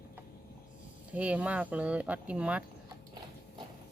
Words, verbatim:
เท่มากเลยออปติมัส